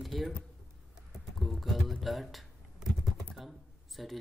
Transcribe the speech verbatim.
here google dot com, set it